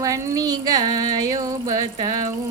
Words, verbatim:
વનની ગાયો બતાવું.